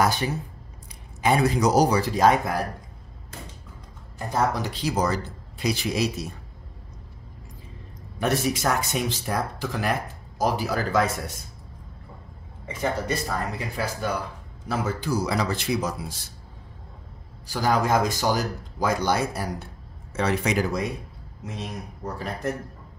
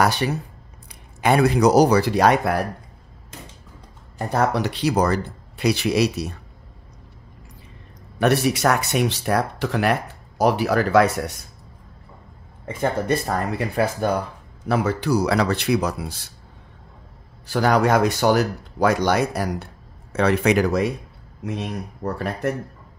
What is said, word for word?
flashing, and we can go over to the iPad and tap on the keyboard K three eighty. Now this is the exact same step to connect all of the other devices, except that this time we can press the number two and number three buttons. So now we have a solid white light and it already faded away, meaning we're connected.